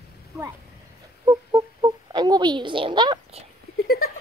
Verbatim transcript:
What? And we'll be using that.